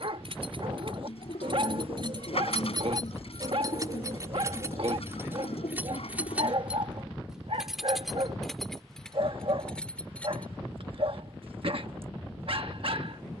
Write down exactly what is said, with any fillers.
(no speech)